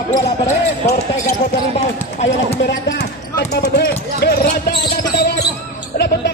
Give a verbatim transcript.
Bola pared, Ortega po sa rebound. Ayaw na si Miranda. Nagmamadali. Miranda na bitawan.